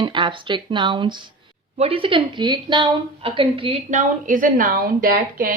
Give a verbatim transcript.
abstract nouns. What is a concrete noun? A concrete noun is a noun that can